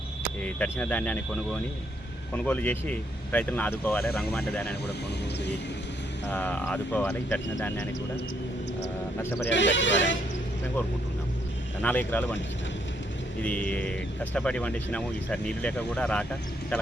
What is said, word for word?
ఈ తడిసిన ధాన్యాన్ని కొనుగోని కొనుగోలు చేసి రైతులను ఆదుకోవాలి. రంగుమాట ధాన్యాన్ని కూడా కొనుగోలు చేసి ఆదుకోవాలి. ఈ తడిసిన ధాన్యాన్ని కూడా నష్టపరిహారం కట్టివ్వాలని మేము కోరుకుంటున్నాం. నాలుగు ఎకరాలు పండించినాము. ఇది కష్టపడి పండించినాము. ఈసారి నీళ్ళు లేక కూడా రాక చాలా